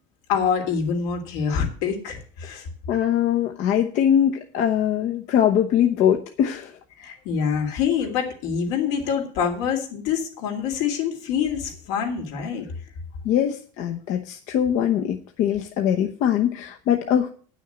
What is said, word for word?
or even more chaotic? Um, I think uh, probably both. Yeah, hey, but even without powers, this conversation feels fun, right? Yes, uh, that's true one. It feels uh, very fun, but uh,